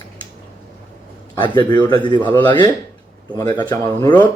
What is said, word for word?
আজকের ভিডিওটা যদি ভালো লাগে তোমাদের কাছে আমার অনুরোধ